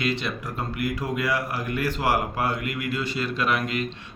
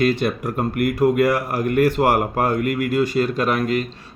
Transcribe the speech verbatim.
ਇਹ chapter complete ਹੋ ਗਿਆ। ਅਗਲੇ ਸਵਾਲ ਆਪਾਂ ਅਗਲੀ ਵੀਡੀਓ ਸ਼ੇਅਰ ਕਰਾਂਗੇ।